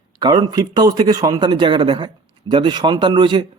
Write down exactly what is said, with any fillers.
কারণ fifth house থেকে সন্তানের জায়গাটা দেখায়, যাদের সন্তান রয়েছে